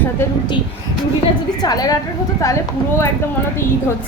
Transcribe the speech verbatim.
সাথে রুটি রুটিটা যদি চালের আটার হতো তাহলে পুরো একদম মনে হতো ঈদ হচ্ছে।